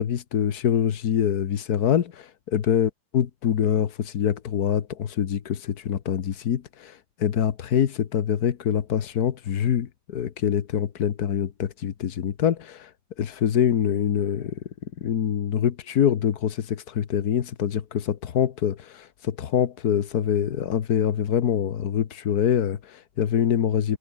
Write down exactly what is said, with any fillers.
service de chirurgie euh, viscérale, eh ben, coup de douleur fossiliaque droite, on se dit que c'est une appendicite. Et ben après, il s'est avéré que la patiente, vu euh, qu'elle était en pleine période d'activité génitale, elle faisait une, une, une rupture de grossesse extra-utérine, c'est-à-dire que sa trompe, sa trompe euh, s'avait- avait, avait vraiment rupturé. euh, Il y avait une hémorragie